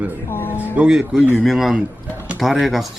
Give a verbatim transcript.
어. 여기 그 유명한 달에 가서